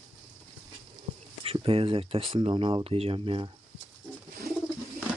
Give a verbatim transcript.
Şu beyaz yaklaşsın da onu avlayacağım ya.